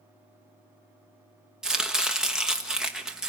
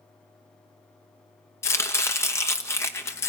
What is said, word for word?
(no speech)